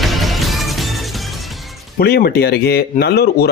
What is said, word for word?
புளியம்பட்டி அருகே நல்லூர் ஊர்